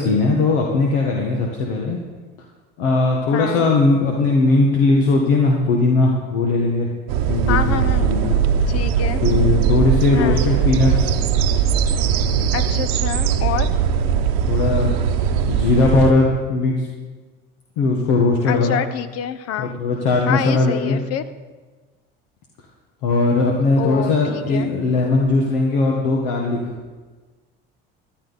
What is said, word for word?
Scene है, तो अपने क्या करेंगे सबसे पहले आ, थोड़ा सा हाँ अपने मिंट लीव्स होती है ना, पुदीना, वो ले लेंगे। हाँ हाँ हाँ ठीक है। थोड़े से हाँ रोस्टेड पीनट्स। अच्छा अच्छा। और थोड़ा जीरा पाउडर मिक्स, उसको रोस्टेड अच्छा वाला। ठीक है। हाँ और थोड़ा चाट हाँ ये मसाला सही लेंगे। है फिर। और अपने ओ थोड़ा सा ठीक है। एक लेमन जूस लेंगे और दो गार्लिक।